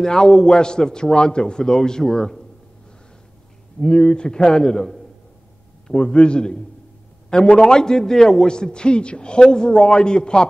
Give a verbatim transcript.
An hour west of Toronto, for those who are new to Canada or visiting. And what I did there was to teach a whole variety of pop